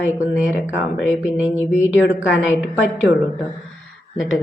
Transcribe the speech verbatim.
വൈകുന്നേരമൊക്കെ ആകുമ്പോഴേ പിന്നെ ഇനി വീഡിയോ എടുക്കാനായിട്ട് പറ്റുള്ളൂ കേട്ടോ. എന്നിട്ട്